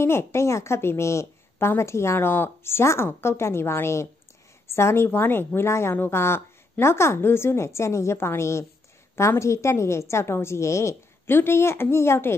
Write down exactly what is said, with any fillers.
နဲ့တန်ရခတ်ပေမဲ့ဘာမထီကတော့ရအောင်ကောက်တက်နေပါတယ်။ဇာနီဘွားနဲ့ငွေလာရောင်တို့ကနောက်ကလူစုနဲ့ကြံနေရပါတယ်။ဘာမထီတက်နေတဲ့ကြောက်တုံးကြီးရဲ့လူတရက်အမြင့်ရောက်တဲ့